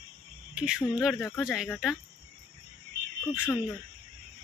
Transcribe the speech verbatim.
কি সুন্দর দেখো জায়গাটা, খুব সুন্দর।